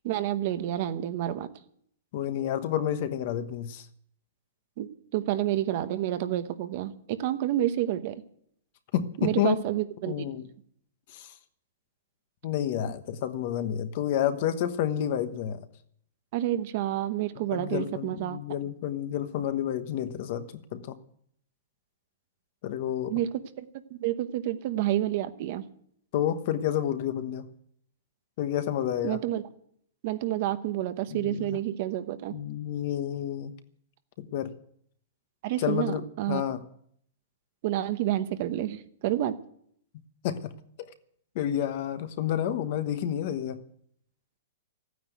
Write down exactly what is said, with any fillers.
मैंने अब ले लिया, रहने दे, मर मत। कोई नहीं यार, तू पर मेरी सेटिंग करा दे प्लीज। तू पहले मेरी करा दे, मेरा तो ब्रेकअप हो गया। एक काम करो, मेरे से ही कर ले, मेरे पास अभी कोई बंदी नहीं है। नहीं यार, तेरे साथ मजा नहीं है तू यार, तेरे से फ्रेंडली वाइब्स है यार। अरे जा, मेरे को बड़ा तेरे साथ मजा गर्लफ्रेंड आता है। गर्लफ्रेंड गर्लफ्रेंड वाली वाइब्स नहीं है तेरे साथ, चुप कर तो। तेरे को मेरे को तो तेरे साथ मेरे को तो तेरे साथ भाई वाली आती है। तो फिर कैसे बोल रही है बंदे, फिर कैसे मजा आएगा। मैं तो मजा मैंने तो मजाक में बोला था, सीरियस लेने की क्या जरूरत है। ये- तो फिर अरे चल सुन ना, मतलब अ, हाँ। कुणाल की बहन से कर ले, करूँ बात? फिर यार सुंदर है वो, मैंने देखी नहीं है सही से।